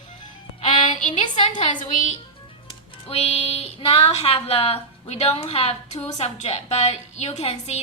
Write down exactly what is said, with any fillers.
And in this sentence, we we now have the we don't have two subjects, but you can see